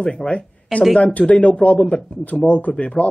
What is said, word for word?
right? And sometimes today no problem, but tomorrow could be a problem.